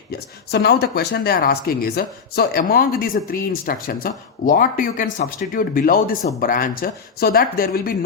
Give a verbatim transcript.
Yes. So now the question they are asking is, uh, so among these uh, three instructions, uh, what you can substitute below this uh, branch uh, so that there will be no